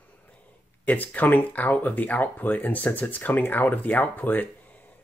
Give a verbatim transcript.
it's coming out of the output. And since it's coming out of the output,